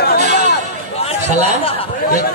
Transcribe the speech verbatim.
salah